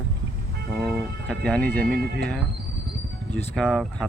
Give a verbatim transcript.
तो खतियानी ज़मीन भी है जिसका